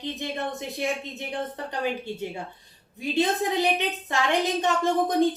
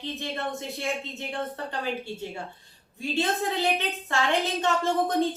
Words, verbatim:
कीजिएगा, उसे शेयर कीजिएगा, उस पर कमेंट कीजिएगा। वीडियो से रिलेटेड सारे लिंक आप लोगों को नीचे